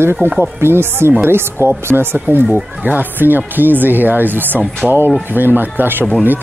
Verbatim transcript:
Inclusive com copinho em cima, três copos nessa combo. Garrafinha quinze reais de São Paulo, que vem numa caixa bonita.